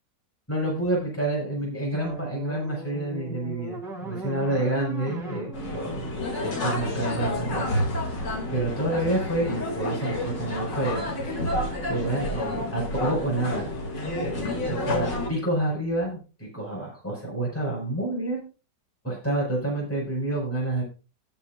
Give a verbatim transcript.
No lo pude aplicar en, en- en gran, pa- en gran mayoría de mi, de mi vida. Recién ahora de grande, eh, lo, le tomo seriamente a eso. Pero toda la vida fue, fue, esa- fue, fue, ¿verdad? Eh, a todo o nada. Eh, o sea, picos arriba, picos abajo. O sea, o estaba muy bien o estaba totalmente deprimido con ganas de